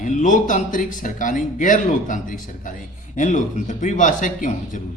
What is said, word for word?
लोकतांत्रिक सरकारें, गैर लोकतांत्रिक सरकारें, इन लोकतंत्र परिभाषा क्यों जरूरी?